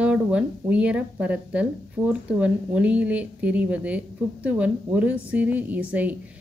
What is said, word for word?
Third one உயர பறத்தல். Fourth one ஒளியிலே தெரிவது. ஃபிஃப்த் ஒன் ஒரு சிறு இசை.